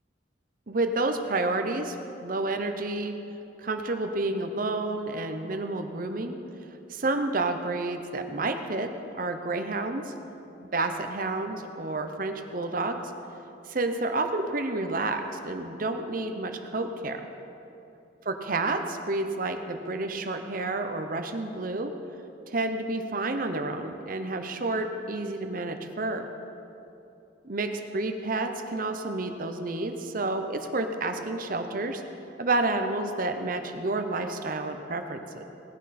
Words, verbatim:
With those priorities, low energy, comfortable being alone, and minimal grooming, some dog breeds that might fit are greyhounds, basset hounds, or French bulldogs, since they're often pretty relaxed and don't need much coat care. For cats, breeds like the British Shorthair or Russian Blue tend to be fine on their own and have short, easy to manage fur. Mixed breed pets can also meet those needs, so it's worth asking shelters about animals that match your lifestyle and preferences.